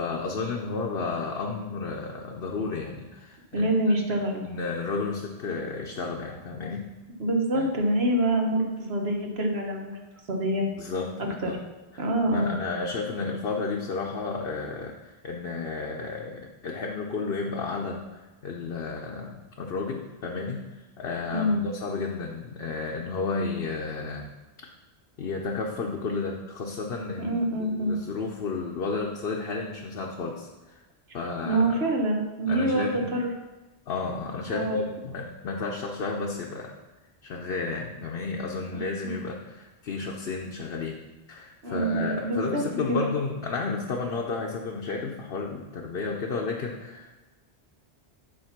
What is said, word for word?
فأظن إن هو بقى أمر ضروري يعني لازم يشتغلوا. إن الراجل والست يشتغلوا يعني فاهماني؟ بالظبط، ما هي بقى أمور اقتصادية، بترجع لأمور اقتصادية بالظبط أكتر. بالظبط اه ما اه أنا شايف إن الفترة دي بصراحة آه، إن آه، الحمل كله يبقى على ال- آه، الراجل فاهماني؟ آه، الموضوع أمم. صعب جدا آه، إن هو ي- يتكفل بكل ده، خاصة إن أمم، أمم. الظروف والوضع الاقتصادي الحالي مش مساعد خالص. ما هو فعلا فأنا دي بقى شايف بتضطر. اه انا شايف اه إن ما ما ينفعش شخص واحد بس يبقى شغال يعني فاهماني، اظن لازم يبقى في شخصين شغالين. ف... أمم، فده بالظبط بيسبب كده. برضه، انا عارف طبعا ان هو ده هيسبب مشاكل في حوار التربيه وكده، ولكن